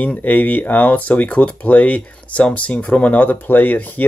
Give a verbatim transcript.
in A V out, so we could play something from another player here.